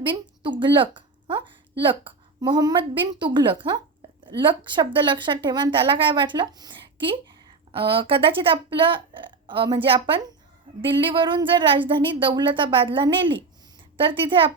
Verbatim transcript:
बिन तुघलक, हां लक, मोहम्मद बिन तुघलक. हां लक शब्द लक्षात ठेवा. आणि त्याला काय वाटलं की कदाचित आपलं म्हणजे आपण दिल्लीवरून जर राजधानी दौलताबादला नेली तर तिथे आप